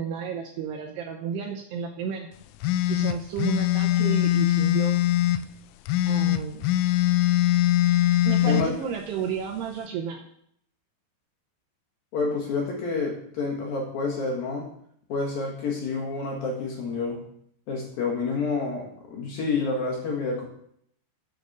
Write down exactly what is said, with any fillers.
de las primeras guerras mundiales, en la primera. Quizás tuvo un ataque y se hundió. Eh, me parece como la teoría más racional. Oye, pues fíjate que, te, o sea, puede ser, ¿no? Puede ser que sí hubo un ataque y se hundió. Este, o mínimo, sí, la verdad es que había